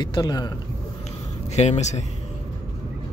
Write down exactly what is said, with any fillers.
Ahí está la G M C.